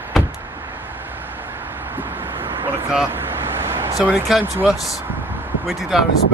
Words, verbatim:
What a car. So when it came to us, we did our inspection.